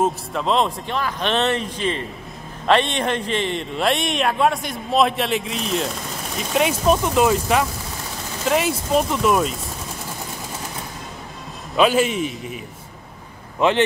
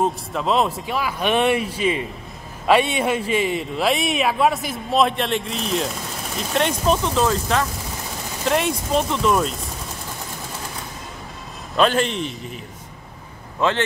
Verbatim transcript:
Tá bom? Isso aqui é uma Ranger. Aí, Rangeiro. Aí, agora vocês morrem de alegria. E três ponto dois, tá? três ponto dois. Olha aí, guerreiros. Olha aí.